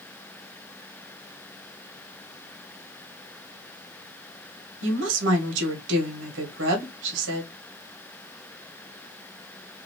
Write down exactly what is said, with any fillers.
"You must mind what you are doing, my good grub," she said.